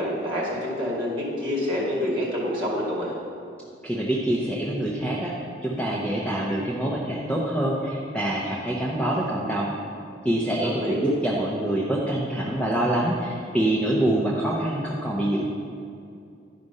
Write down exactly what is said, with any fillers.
Tại sao chúng ta nên biết chia sẻ với người khác trong cuộc sống được không ạ? Khi mà biết chia sẻ với người khác á, chúng ta dễ tạo được cái mối quan hệ tốt hơn và cảm thấy gắn bó với cộng đồng. Chia sẻ Có thì cũng lý, giúp cho mọi người bớt căng thẳng và lo lắng, vì nỗi buồn và khó khăn không còn bị giữ